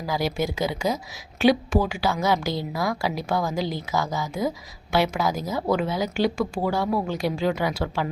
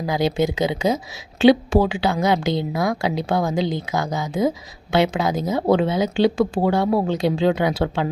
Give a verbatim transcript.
நிறைய பேருக்கு இருக்குது. கிளிப் போட்டுட்டாங்க அப்படின்னா கண்டிப்பாக வந்து லீக் ஆகாது, பயப்படாதீங்க. ஒரு வேளை கிளிப்பு போடாமல் உங்களுக்கு எம்ப்ரியோ ட்ரான்ஸ்ஃபர் பண்ண